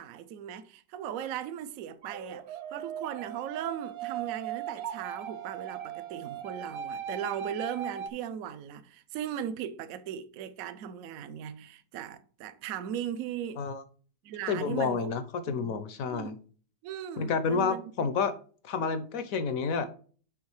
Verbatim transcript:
ายจริงไหมถ้าบอกเวลาที่มันเสียไปอ่ะเพราะทุกคนเนี่ยเขาเริ่มทำงานกันตั้งแต่เช้าถูกป่ะเวลาปกติของคนเราอ่ะแต่เราไปเริ่มงานเที่ยงวันละซึ่งมันผิดปกติในการทำงานไงจากจากไทมิ่งที่เออเวลาเข้าใจมุมที่มันมองเลยนะเข้าใจมุมมองใช่อืมมันกลายเป็มันนว่ามันผมก็ทำอะไรใกล้เคียงกันนี้แหละ